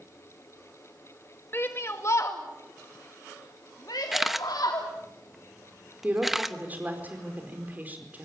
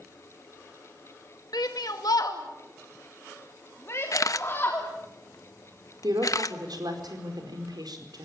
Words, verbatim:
Leave me alone! Leave me alone! Theodore Pavlovich left him with an impatient gesture.